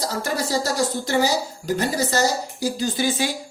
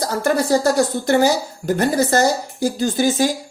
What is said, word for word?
अंतर विषयता के सूत्र में विभिन्न विषय एक दूसरे से